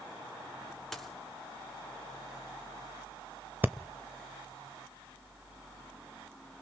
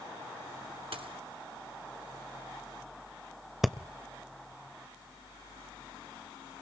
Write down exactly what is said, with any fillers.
(no speech)